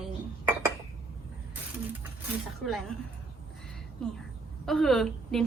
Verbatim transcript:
มีสักครู่แลนด์นี่ค่ะก็คือดิน